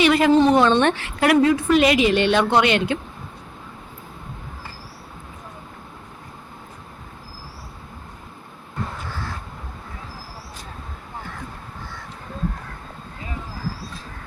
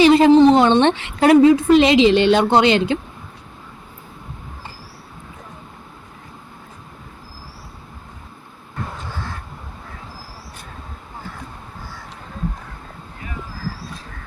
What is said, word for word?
ഇവ ശംഖുമുഖമാണെന്ന്. കാരണം beautiful lady അല്ലേ, എല്ലാവർക്കും അറിയായിരിക്കും.